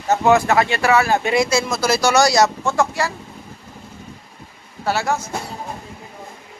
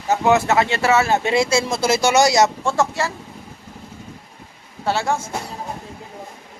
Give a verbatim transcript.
Tapos naka-neutral na, biritin mo tuloy-tuloy, ah, putok yan. Talagang